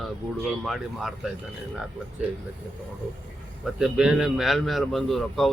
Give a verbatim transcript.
ಗೂಡುಗಳು ಮಾಡಿ ಮಾರ್ತಾ ಇದ್ದಾನೆ. ನಾಲ್ಕು ಲಕ್ಷ ಐದು ಲಕ್ಷ ತೊಗೊಂಡು ಮತ್ತೆ ಬೇರೆ ಮೇಲೆ ಮೇಲೆ ಬಂದು ರೊಕ್ಕ